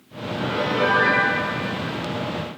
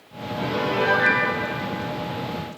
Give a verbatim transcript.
(no speech)